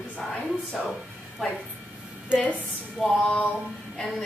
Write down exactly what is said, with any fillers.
design. So like this wall and